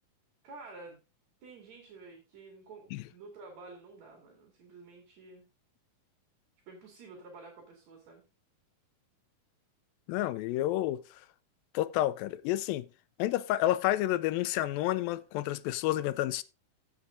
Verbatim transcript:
Cara, tem gente, velho, que no no trabalho não dá, mano. Simplesmente, tipo, é impossível trabalhar com a pessoa, sabe? Não, e eu. Total, cara. E assim, ainda fa- ela faz ainda denúncia anônima contra as pessoas inventando